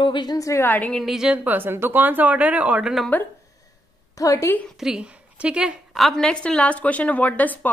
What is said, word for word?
Provisions regarding indigenous person, तो कौन सा ऑर्डर है, ऑर्डर नंबर थर्टी थ्री। ठीक है, अब next and last question, what does